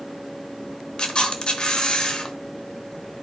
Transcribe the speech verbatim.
(no speech)